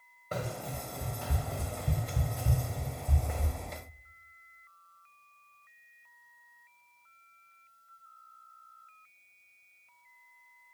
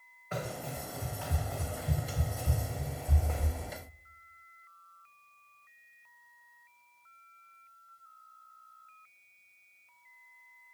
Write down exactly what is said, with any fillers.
(no speech)